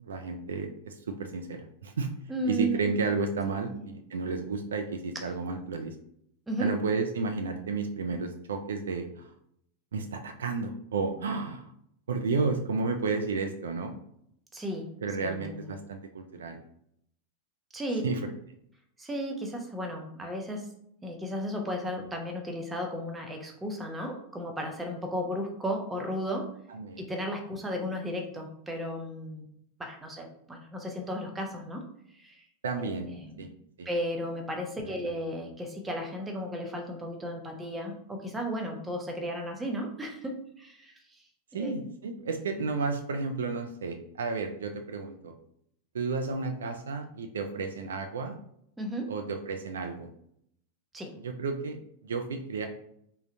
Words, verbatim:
La gente es súper sincera. Y si creen que algo está mal y que no les gusta y que hiciste algo mal, te lo dicen. O sea, Ujú. no puedes imaginarte mis primeros choques de: "Me está atacando", o "Por Dios, ¿cómo me puede decir esto?", ¿no? Sí, Pero sí, realmente es entiendo. bastante cultural. Sí, Sí, fuerte. sí, quizás, bueno, a veces, eh, quizás eso puede ser también utilizado como una excusa, ¿no? Como para ser un poco brusco o rudo y También. tener la excusa de que uno es directo, pero, mm, bah, no sé, bueno, no sé si en todos los casos, ¿no? También, Eh, sí, sí, pero me parece es verdad. que que sí, que a la gente como que le falta un poquito de empatía, o quizás, bueno, todos se criaran así, ¿no? Eh, Sí, sí, es que nomás, por ejemplo, no sé, a ver, yo te pregunto, tú vas a una casa y te ofrecen agua ujú, o te ofrecen algo. sí. Yo creo que yo fui cria